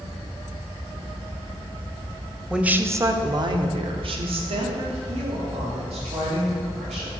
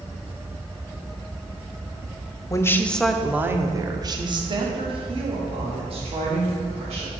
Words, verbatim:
When she sat lying there, she stamped her heel upon it, striving for compression.